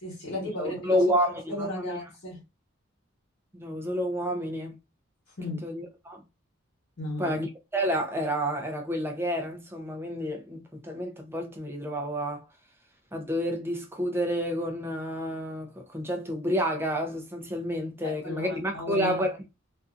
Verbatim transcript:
Sì, sì, la tipa per dire solo uomini, solo ragazze. No, solo uomini. Che mm. te lo dico fa? No. Poi la clientela era, era quella che era, insomma, quindi puntualmente a volte mi ritrovavo a, a dover discutere con, uh, con gente ubriaca sostanzialmente, eh, che magari ma con la